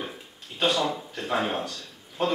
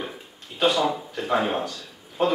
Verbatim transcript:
I to są te dwa niuanse.